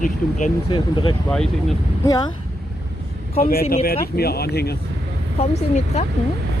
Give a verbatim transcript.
Richtung Grenze und der Rest weiß ich nicht. Ja. Kommen da, Sie da mit werde ich mir anhängen. Kommen Sie mit Ratten?